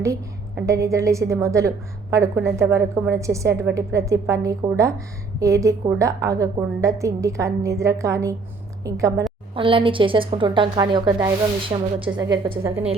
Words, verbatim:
అంటే నిద్రలేసింది మొదలు పడుకునేంత వరకు మనం చేసేటువంటి ప్రతి పని కూడా ఏది కూడా ఆగకుండా తిండి కానీ నిద్ర కానీ ఇంకా మనం పనులన్నీ చేసేసుకుంటుంటాం. కానీ ఒక దైవం విషయం వచ్చేసరికి వచ్చేసరికి